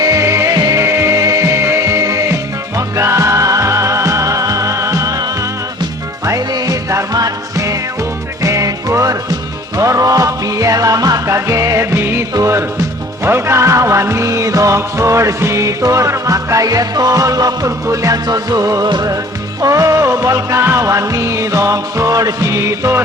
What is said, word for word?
Moga baile darmatse upengkur Toro piela makage bitur Olkawani dok sod situr Maka yeto lokur kulyan sozur Oh bolkawani dok sod situr